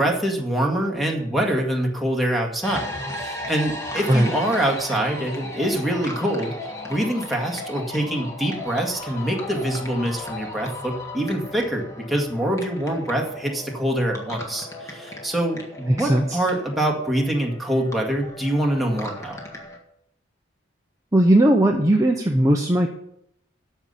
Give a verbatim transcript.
breath is warmer and wetter than the cold air outside. And if you Right. are outside and it is really cold, breathing fast or taking deep breaths can make the visible mist from your breath look even thicker because more of your warm breath hits the cold air at once. So, Makes what sense. part about breathing in cold weather do you want to know more about? Well, you know what? You answered most of my